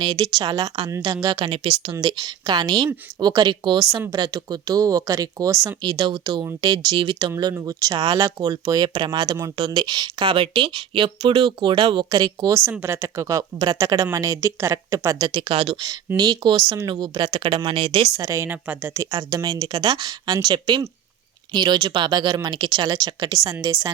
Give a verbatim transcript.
అనేది చాలా అందంగా కనిపిస్తుంది. కానీ ఒకరి కోసం బ్రతుకుతూ ఒకరి కోసం ఇదవుతూ ఉంటే జీవితంలో నువ్వు చాలా కోల్పోయే ప్రమాదం ఉంటుంది. కాబట్టి ఎప్పుడూ కూడా ఒకరి కోసం బ్రతక బ్రతకడం అనేది కరెక్ట్ పద్ధతి కాదు. నీ కోసం నువ్వు బ్రతకడం అనేదే సరైన పద్ధతి. అర్థమైంది కదా అని చెప్పి ఈరోజు బాబాగారు మనకి చాలా చక్కటి సందేశాన్ని